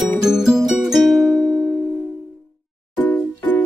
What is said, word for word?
(no speech)